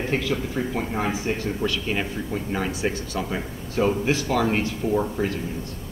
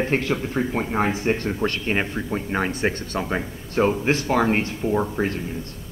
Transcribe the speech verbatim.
It takes you up to three point nine six, and of course you can't have three point nine six of something. So this farm needs four freezer units.